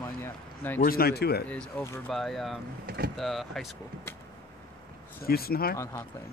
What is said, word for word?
Yeah. Where's nine two at? Is over by um, the high school. So, Houston High? On Hawkland.